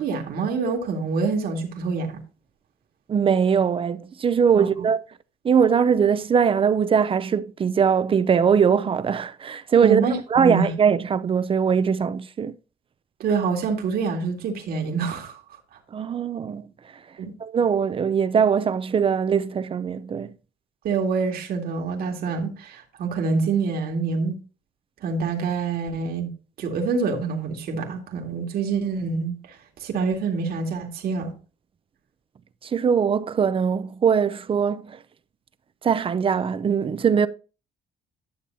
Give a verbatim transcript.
不雅吗？因为我可能我也很想去葡萄牙。没有哎，就是我觉哦，得，因为我当时觉得西班牙的物价还是比较比北欧友好的，所以我觉哦，得跟葡那有可能。萄牙应该也差不多，所以我一直想去。对，好像葡萄牙是最便宜的。哦，那我也在我想去的 list 上面。对，对，我也是的，我打算，然后可能今年年，可能大概九月份左右可能会去吧，可能最近七八月份没啥假期了。其实我可能会说在寒假吧，嗯，这没有。